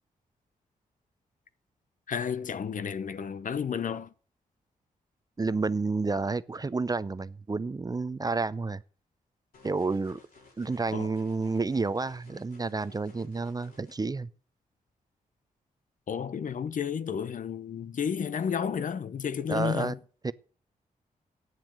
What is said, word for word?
Ê Trọng, giờ này mày còn đánh liên minh không? Liên minh giờ hay hay quýnh rank rồi mày quýnh Aram thôi à. Kiểu đánh rank Ủa, nghĩ nhiều quá đánh Aram cho nó nó, nó thể trí thôi. Ủa cái mày không chơi với tụi thằng Chí hay đám gấu mày đó, mày cũng chơi chung với tụi nó ờ, hả? ờ, thì